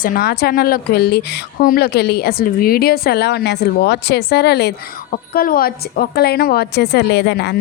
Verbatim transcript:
నా ఛానల్లోకి వెళ్ళి హోమ్లోకి వెళ్ళి అసలు వీడియోస్ ఎలా ఉన్నాయి, అసలు వాచ్ చేశారా లేదు, ఒక్కరు వాచ్ ఒక్కరైనా వాచ్ చేశారా లేదని